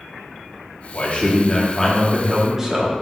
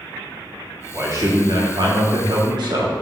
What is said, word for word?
Why shouldn't that climb up and help himself?